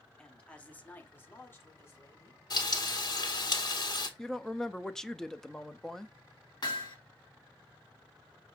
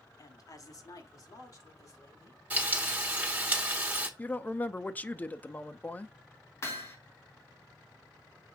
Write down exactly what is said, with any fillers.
And as this knight was lodged with this lady... You don't remember what you did at the moment, boy.